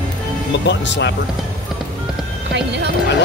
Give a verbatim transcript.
I'm a button slapper. I know. I